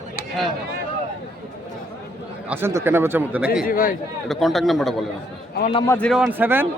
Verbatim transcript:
হ্যাঁ আসেন তো কেনা বেচার মধ্যে নাকি? এটা কন্ট্যাক্ট নাম্বারটা বলেন। আমার নাম্বার জিরো ওয়ান সেভেন